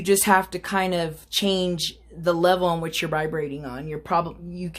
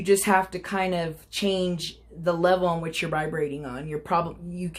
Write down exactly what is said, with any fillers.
You just have to kind of change the level on which you're vibrating on. You're probably you